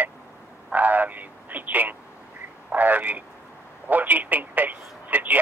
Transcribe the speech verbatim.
um, teaching. Um, what do you think this suggests